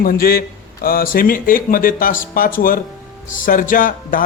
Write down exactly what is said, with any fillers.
म्हणजे सेमी एक मध्ये तास पाच वर सर्जा दहा